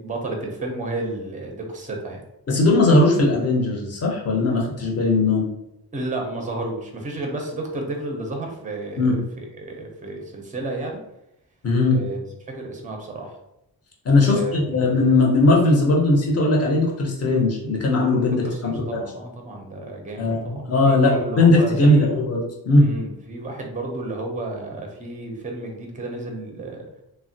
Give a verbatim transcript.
بطلة الفيلم، وهي ال- دي قصتها يعني. بس دول ما ظهروش في الافينجرز صح، ولا انا ما خدتش بالي منهم؟ لا ما ظهروش، ما فيش غير بس دكتور ديفل اللي ظهر في امم. في في سلسلة يعني. امم. آه، بس مش فاكر اسمها بصراحة. انا شفت آه، من من مارفلز برضو، نسيت اقول لك عليه، دكتور سترينج اللي كان عامله دكتور بندكت ما سترينج طبعا، عجبكش. اه طبعا ده جامد اه, طبعا. آه في لا برضو اللي بندكت هو جامد قوي في برضه. امم. مم، في واحد برضو اللي هو في فيلم جديد كده نزل